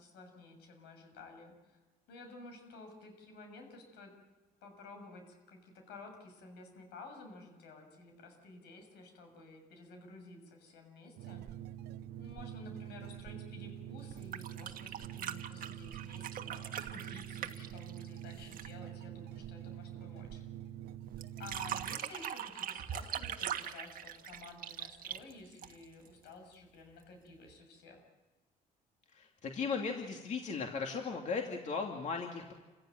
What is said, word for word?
сложнее, чем мы ожидали. Но я думаю, что в такие моменты стоит попробовать какие-то короткие совместные паузы, может, делать, или простые действия, чтобы перезагрузиться всем вместе. Можно, например, устроить перекус или просто посидеть вместе, что будем дальше делать. Я думаю, что это может помочь. А если какие-то способы поддержать командный настрой, если усталость уже прям накопилась у всех? В такие моменты действительно хорошо помогает ритуал маленьких